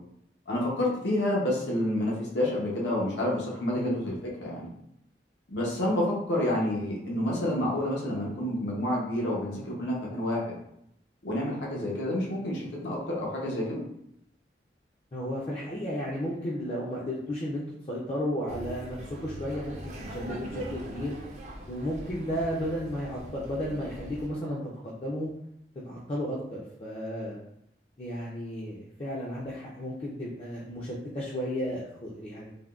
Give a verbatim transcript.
أنا فكّرت فيها بس ال ما نفذتهاش قبل كده ومش عارف بصراحة مدى جدوى الفكرة يعني. بس أنا بافكّر يعني إنه مثلًا معقولة مثلًا لمّا نكون مجموعة كبيرة وبنذاكر كلنا في مكان واحد ونعمل حاجة زي كده، ده مش ممكن يشتتنا أكتر أو حاجة زي كده؟ هو في الحقيقة يعني ممكن لو ما قدرتوش إن أنتم تسيطروا على نفسكم شوية، ممكن تتشتتوا بشكل كبير، وممكن ده بدل ما يعط بدل ما يخلّيكم مثلًا تتقدموا، تتعطلوا أكتر. ف يعني فعلًا عندك حق، ممكن تبقى مشتتة شوية خ يعني